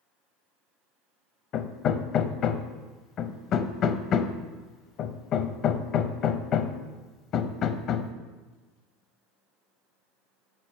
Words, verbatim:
(no speech)